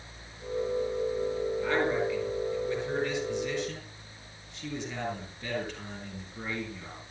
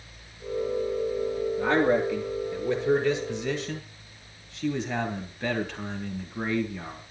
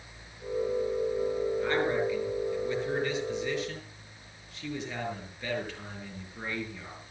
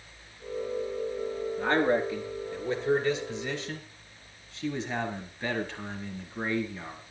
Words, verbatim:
I reckon that with her disposition, she was having a better time in the graveyard.